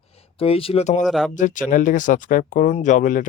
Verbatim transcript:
তো এই ছিল তোমাদের আপডেট। চ্যানেলটিকে সাবস্ক্রাইব করুন জব রিলেটেড